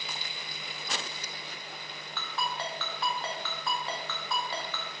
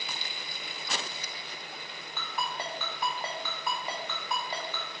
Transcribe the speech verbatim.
(no speech)